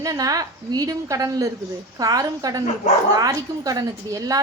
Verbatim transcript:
என்னன்னா வீடும் கடனில் இருக்குது, காரும் கடன் இருக்குது, லாரிக்கும் கடன் இருக்குது, எல்லா